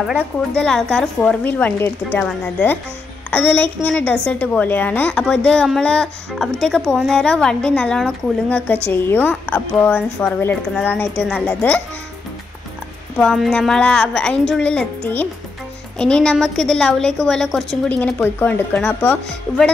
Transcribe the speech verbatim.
അവിടെ കൂടുതൽ ആൾക്കാർ ഫോർ വീൽ വണ്ടി എടുത്തിട്ടാണ് വന്നത്. അത് ലൈക്ക് ഇങ്ങനെ ഡെസേർട്ട് പോലെയാണ്. അപ്പോൾ ഇത് നമ്മൾ അവിടത്തേക്ക് പോകുന്നേരം വണ്ടി നല്ലോണം കുലുങ്ങൊക്കെ ചെയ്യും. അപ്പോൾ ഫോർ വീൽ എടുക്കുന്നതാണ് ഏറ്റവും നല്ലത്. അപ്പം നമ്മൾ അതിൻ്റെ ഉള്ളിലെത്തി. ഇനി നമുക്കിത് ലവിലേക്ക് പോലെ കുറച്ചും കൂടി ഇങ്ങനെ പോയിക്കൊണ്ടിരിക്കണം. അപ്പോൾ ഇവിടെ